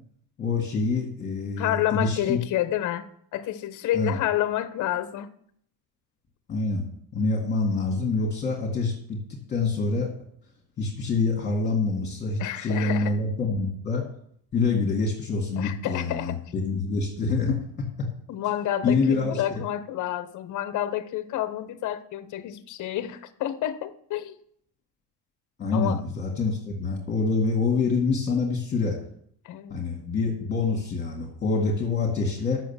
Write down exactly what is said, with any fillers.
O şeyi e, Harlamak ilişki gerekiyor değil mi? Ateşi sürekli evet, harlamak lazım. aynen onu yapman lazım. Yoksa ateş bittikten sonra hiçbir şey harlanmamışsa, hiçbir şey yanmaya başlamamışsa güle güle geçmiş olsun bitti yani. Şeyimiz geçti. Mangalda Yeni bir kül aşk. bırakmak lazım. Mangalda kül kalmadıysa artık yapacak hiçbir şey yok. Aynen Ama zaten işte ben orada ve o verilmiş sana bir süre. evet. Hani bir bonus yani. Oradaki o ateşle